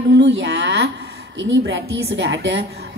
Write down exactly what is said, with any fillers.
dulu ya. Ini berarti sudah ada